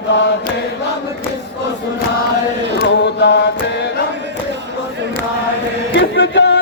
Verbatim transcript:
के गम किसको सुनाए, खुदा के गम किसको सुनाए, किस